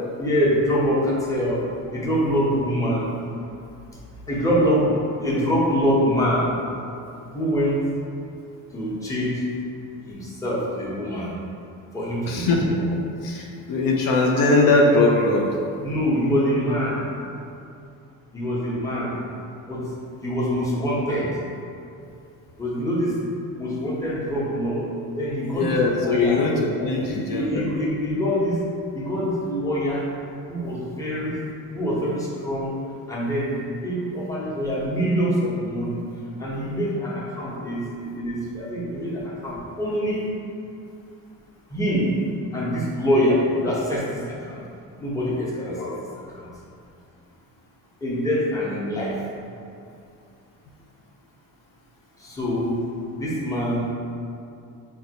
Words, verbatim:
Yeah, the drug lord cartel, the drug lord woman, a drug lord, a drug lord man who went to change himself to a woman for him to be comfortable. A transgender drug lord. No, he was a man. He was a man, but he was most wanted. Was you know this most wanted drug lord? Then he got this Yeah, so you lawyer. want to change the He, he, gender. he, he got this he got this lawyer who was very who was very strong, and then he paid offered this lawyer millions of money, and he made an account in his in his I think he made an account only him and this lawyer could access this account. Nobody else can access this account in death and in life. So this man